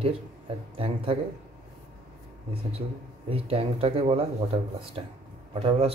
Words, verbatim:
এর ট্যাঙ্ক থাকে এই ট্যাঙ্কটাকে বলা হয় water blast tank. Water blast